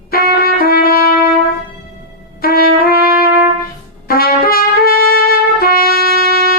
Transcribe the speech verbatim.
(no speech)